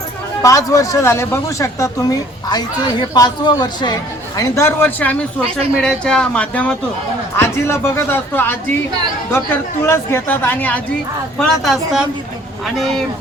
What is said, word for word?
पाच वर्ष झाले बघू शकता तुम्ही, आईचं हे पाचवं वर्ष आहे आणि दरवर्षी आम्ही सोशल मीडियाच्या माध्यमातून आजीला बघत असतो. आजी डॉक्टर तुळस घेतात आणि आजी पळत असतात आणि